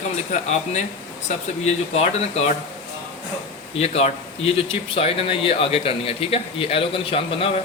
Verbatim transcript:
हम लिखा है आपने सबसे ये जो कार्ड है ना, कार्ड ये कार्ड ये जो चिप साइड है ना ये आगे करनी है, ठीक है। ये एरो का निशान बना हुआ है,